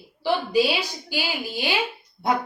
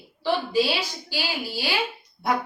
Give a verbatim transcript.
तो देश के लिए भक्ति